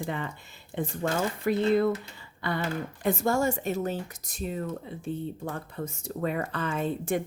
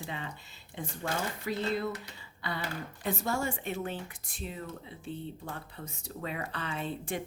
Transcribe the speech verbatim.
that as well for you, um, as well as a link to the blog post where I did